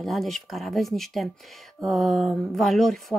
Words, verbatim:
da? Deci care aveți niște uh, valori foarte